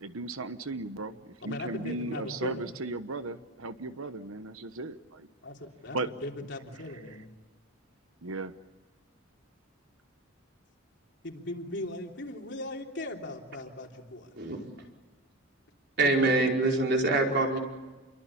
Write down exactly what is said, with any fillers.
They do something to you, bro. If you I mean, can be of service to your brother, help your brother, man. That's just it. Like, that's a, that's but, a different type of feeling, man. Yeah. People, people, people, like, people really all you care about, about, about your boy. Hey, man, listen, this app called